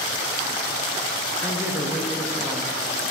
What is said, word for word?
Thank you for waiting.